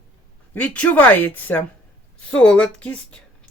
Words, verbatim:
відчувається солодкість,